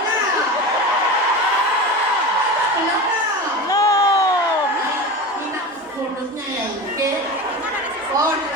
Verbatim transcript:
Lom. Ini nak bodohnya ya, oke?